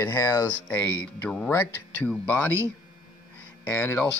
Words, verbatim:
It has a direct to body, and it also